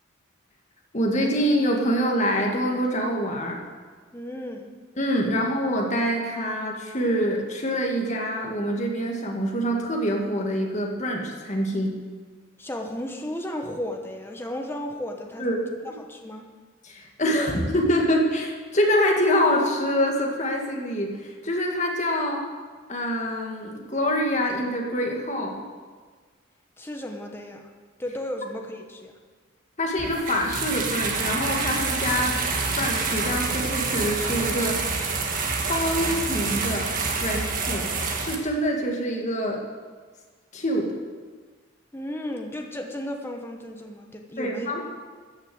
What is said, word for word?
我最近有朋友来多伦多找我玩儿，嗯，嗯，然后我带他去吃了一家我们这边小红书上特别火的一个 brunch 餐厅。小红书上火的呀，小红书上火的，它真的好吃吗？这个还挺好吃的，surprisingly，就是它叫嗯 Gloria in the Great Hall。吃什么的呀？就都有什么可以吃呀？它是一个法式的店，然后他们家饭比较丰富，是一个方形的 French toast，是真的就是一个 cube。嗯，就真真的方方正正吗？对，有对，没方